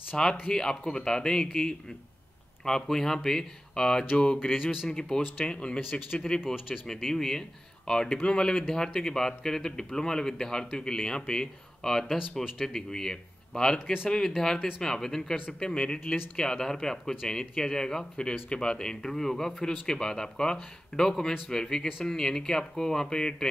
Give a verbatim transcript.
साथ ही आपको बता दें कि आपको यहाँ पे जो ग्रेजुएशन की पोस्ट हैं उनमें तिरेसठ पोस्ट इसमें दी हुई है। और डिप्लोमा वाले विद्यार्थियों की बात करें तो डिप्लोमा वाले विद्यार्थियों के लिए यहाँ पे दस पोस्टें दी हुई है। भारत के सभी विद्यार्थी इसमें आवेदन कर सकते हैं। मेरिट लिस्ट के आधार पे आपको चयनित किया जाएगा, फिर उसके बाद इंटरव्यू होगा, फिर उसके बाद आपका डॉक्यूमेंट्स वेरिफिकेशन यानी कि आपको वहाँ पे